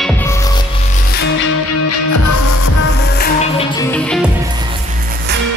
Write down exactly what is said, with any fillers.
(no speech)